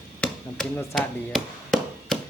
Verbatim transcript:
น้ำจิ้มรสชาติดีครับ